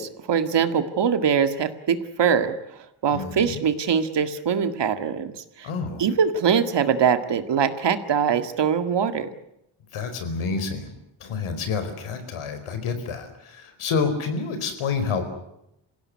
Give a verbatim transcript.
For example, polar bears have thick fur, while Mm-hmm. fish may change their swimming patterns. Oh, Even plants have adapted, like cacti storing water. that's amazing. Plants, yeah, the cacti, I get that. So, can you explain how